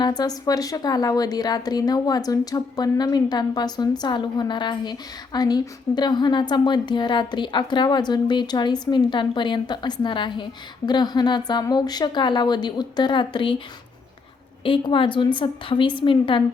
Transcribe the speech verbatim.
चा स्पर्श कालावधी रात्री नऊ वाजून छप्पन्न मिनिटांपासून चालू होणार आहे आणि ग्रहणाचा मध्य रात्री अकरा वाजून बेचाळीस मिनिटांपर्यंत असणार आहे. ग्रहणाचा मोक्ष कालावधी उत्तरात्री एक वाजून सत्तावीस मिनिटां